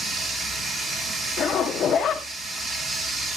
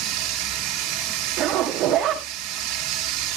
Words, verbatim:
(no speech)